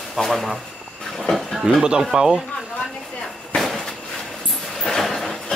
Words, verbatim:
เป่ากันครับหืมไม่ต้องเป่า